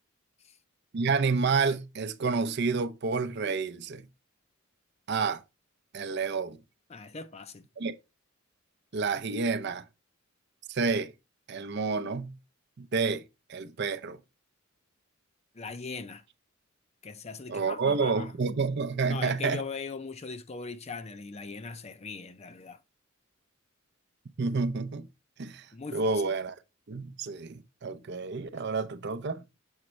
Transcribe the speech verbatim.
Mi animal es conocido por reírse. A, el león. Ah, ese es fácil. B, la hiena. C, el mono. D, el perro. La hiena, que se hace de que mamá, Oh. mamá. No, es que yo veo mucho Discovery Channel y la hiena se ríe en realidad. Muy Estuvo fácil. buena. Sí, ok. Ahora te toca.